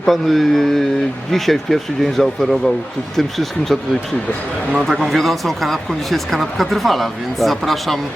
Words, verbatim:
Pan y, dzisiaj w pierwszy dzień zaoferował ty, tym wszystkim, co tutaj przyjdzie. No taką wiodącą kanapką dzisiaj jest kanapka Drwala, więc tak. Zapraszam